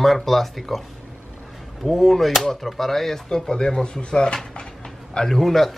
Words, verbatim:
Tomar plástico uno y otro. Para esto podemos usar alguna